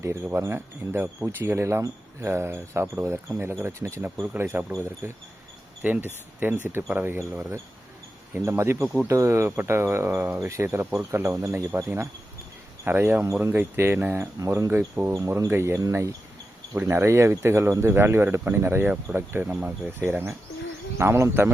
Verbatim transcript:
இருக்கு பாருங்கள். இந்த பூச்சிகள் எல்லாம் சாப்பிடுவதற்கும் இதில் இருக்கிற சின்ன சின்ன புழுக்களை சாப்பிடுவதற்கு தேன் தேன் சிட்டு பறவைகள் வருது. இந்த மதிப்பு கூட்டப்பட்ட விஷயத்தில் பொருட்களில் வந்து இன்றைக்கி பார்த்திங்கன்னா நிறையா முருங்கை தேன், முருங்கை பூ, முருங்கை எண்ணெய், இப்படி நிறைய வித்துகள் வந்து வேல்யூ ஆட் பண்ணி நிறைய ப்ராடக்ட் நமக்கு செய்கிறாங்க. நாமளும் தமிழ்